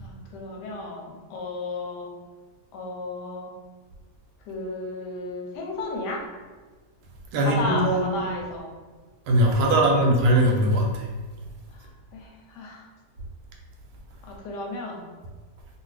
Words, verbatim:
아, 그러면, 어, 어, 그, 생선이야? 아니, 바다, 이거 바다에서. 아니야. 바다랑은 관련이 없는 것 같아. 아, 그러면,